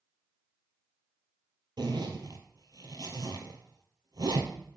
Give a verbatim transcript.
(no speech)